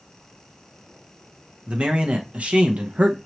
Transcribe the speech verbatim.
The marionette, ashamed and hurt